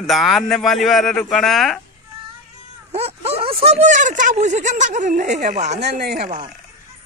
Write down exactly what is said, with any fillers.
धान नेपाली वाला रुकना सब यार चाबू से केंदा करे नहीं है बा नहीं नहीं है बा